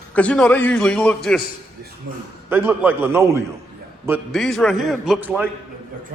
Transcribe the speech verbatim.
Because, you know, they usually look just, they look like linoleum. But these right here looks like